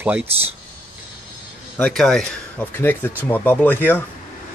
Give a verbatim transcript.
plates. Okay, I've connected to my bubbler here.